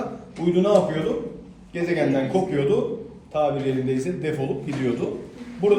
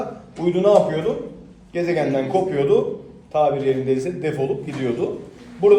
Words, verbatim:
Uydu ne yapıyordu? Gezegenden kopuyordu. Tabir yerindeyse defolup gidiyordu. Burada